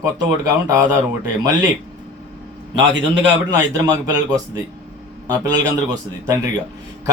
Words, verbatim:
కొత్త ఓటు కావాలంటే ఆధార్ ఒకటే. మళ్ళీ నాకు ఇది ఉంది కాబట్టి నా ఇద్దరు మగ పిల్లలకి వస్తుంది, నా పిల్లలకి అందరికీ వస్తుంది తండ్రిగా.